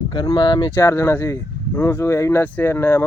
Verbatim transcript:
ઘરમાં અમે ચાર જણા છીએ. હું છું, અવિનાશ છે અને